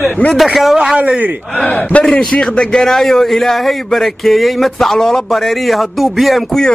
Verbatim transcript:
midda kale waxaa la yidhi barri shiikh deganaayo ilaahay barakeeyey madfac loola bareeriyo hadduu b m ku